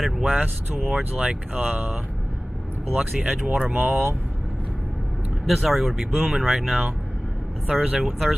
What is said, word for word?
West towards like uh, Biloxi Edgewater Mall. This area would be booming right now. Thursday, Thursday